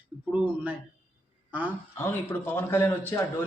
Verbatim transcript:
ఇప్పుడు ఉన్నాయి. అవును, ఇప్పుడు పవన్ కళ్యాణ్ వచ్చి ఆ డోలి